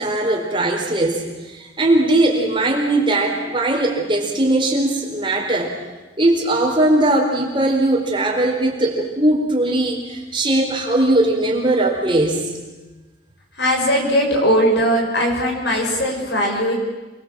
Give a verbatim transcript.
are priceless, and they remind me that while destinations matter, it's often the people you travel with who truly shape how you remember a place. As I get older, I find myself valuing